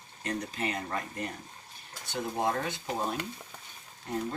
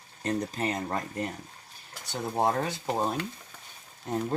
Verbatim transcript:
in the pan right then. So the water is boiling, and we're